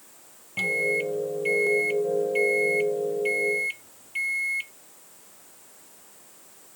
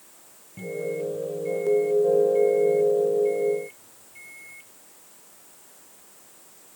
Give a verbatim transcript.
(no speech)